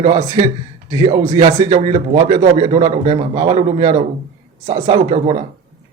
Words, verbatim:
တော့အစင်ဒီအုပ်စီဟာစစ်ကြောင်းကြီးလည်းဘွားပြတ်သွားပြီးအတော်တော်ထဲမှာဘာမှလုပ်လို့မရတော့ဘူးစအစားကိုပျောက်သွားတာ